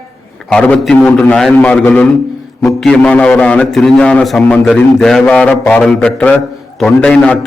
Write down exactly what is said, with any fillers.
அறுபத்தி மூன்று நாயன்மார்களுள் முக்கியமானவரான திருஞான சம்பந்தரின் தேவார பாடல் பெற்ற தொண்டை நாட்டு